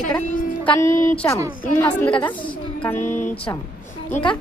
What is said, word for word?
ఇక్కడ కంచం వస్తుంది కదా, కంచం. ఇంకా